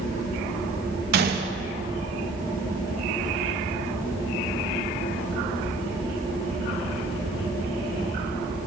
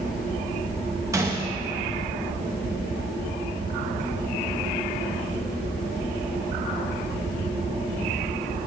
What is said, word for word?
(no speech)